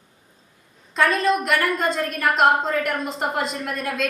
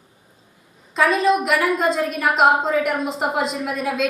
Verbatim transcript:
కనిలో ఘనంగా జరిగిన కార్పొరేటర్ ముస్తఫా జన్మదిన